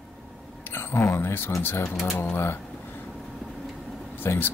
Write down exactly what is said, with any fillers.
Oh, and these ones have little uh, things